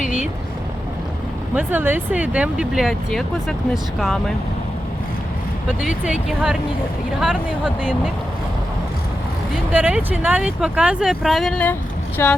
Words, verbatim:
Привіт! Ми з Олесею йдемо в бібліотеку за книжками. Подивіться, який гарний, гарний годинник. Він, до речі, навіть показує правильний час.